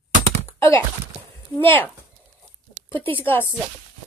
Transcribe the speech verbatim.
Okay, now, put these glasses on.